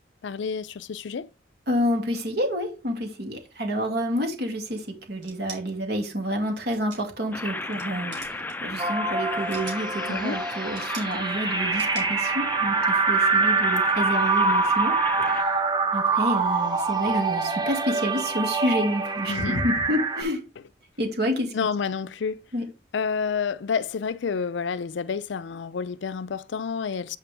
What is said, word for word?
parler sur ce sujet? Heu, on peut essayer, oui, on peut essayer. Alors, heu, moi, ce que je sais, c'est que les a les abeilles sont vraiment très importantes, heu, pour, heu, justement pour l'écologie et cetera et qu'elles sont en voie de disparition, donc il faut essayer de les préserver au maximum. Après, heu, c'est vrai que je suis pas spécialiste sur le sujet non plus. Et toi, qu'est-ce que Non, moi non plus. oui. Heu, bah, c'est vrai que, voilà, les abeilles, ça a un rôle hyper important et elles